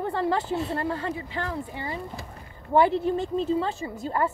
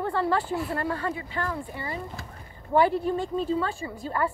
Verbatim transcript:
I was on mushrooms and I'm a hundred pounds, Aaron. Why did you make me do mushrooms? You asked